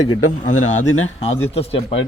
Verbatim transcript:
കിട്ടും. അതിന് അതിനെ ആദ്യത്തെ സ്റ്റെപ്പായിട്ട്